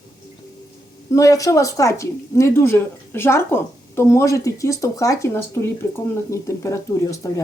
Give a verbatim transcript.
Ну, якщо у вас в хаті не дуже жарко, то можете тісто в хаті на столі при комнатній температурі оставляти.